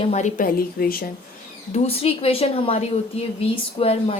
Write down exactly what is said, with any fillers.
हमारी पहली इक्वेशन। दूसरी इक्वेशन हमारी होती है वी स्क्वायर